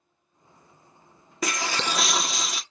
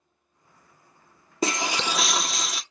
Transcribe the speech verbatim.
(no speech)